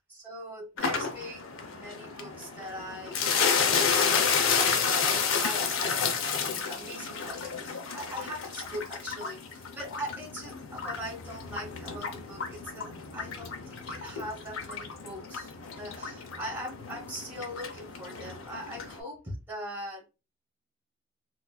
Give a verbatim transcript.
So there's been many books that I I, I have this book actually, but I, it's just what I don't like about the book is that I don't think it has that many quotes. Uh, I, I'm I'm still looking for them. I, I hope that